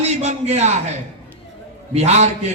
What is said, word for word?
बन गया है बिहार के